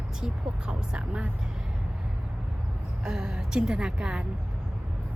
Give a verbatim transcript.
ที่พวกเขาสามารถจินตนาการ